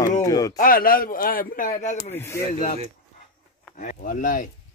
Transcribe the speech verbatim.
Good. Ah, lazima ah, lazima nicheze hapo. Wallahi.